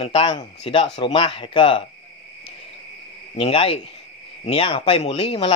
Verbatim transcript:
tentang sidak serumah ke nyengai niang apa muli malah